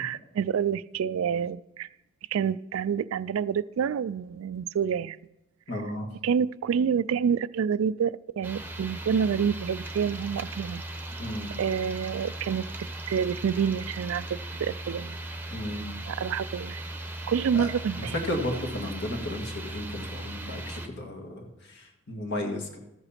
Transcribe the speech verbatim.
عايزة أقول لك آه، كانت عند... عندنا جارتنا من من سوريا يعني. اه. كانت كل ما تعمل أكلة غريبة، يعني بالنسبة لنا غريبة هي، بس هي هم أصلهم مم. آه كانت بت... بتناديني عشان عارفة كده مم. أروح أكل معاها كل مرة أنا بنبهر. فاكر برضه كان عندنا جيران سوريين كانوا بيعملوا أكل كده مميز كده.